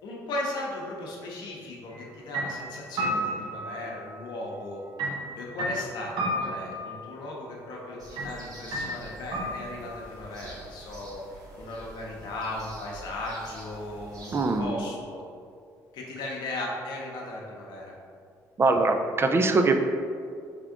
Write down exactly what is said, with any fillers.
Un paesaggio proprio specifico che ti dà una sensazione di primavera, un luogo, ehm, qual è stato? Qual è? Un tuo luogo che proprio ti dà l'impressione: "Beh, è arrivata primavera", che so, una località, un paesaggio, un Mh. posto che ti dà l'idea: "È arrivata la primavera"? Ma allora, capisco che